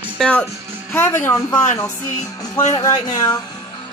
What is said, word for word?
about having it on vinyl. See, I'm playing it right now.